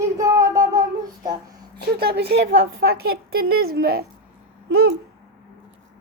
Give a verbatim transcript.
Noel babamız da. Şurada bir şey fark ettiniz mi? Mum.